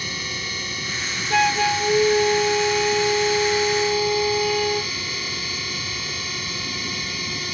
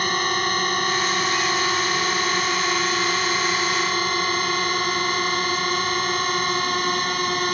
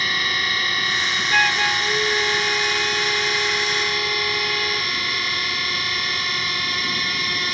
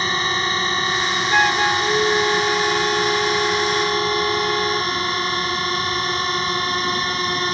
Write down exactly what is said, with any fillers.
(no speech)